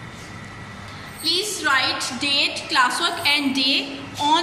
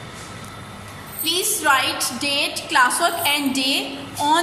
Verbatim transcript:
Please write date, classwork and day on